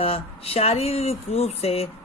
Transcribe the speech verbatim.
शारीरिक रूप से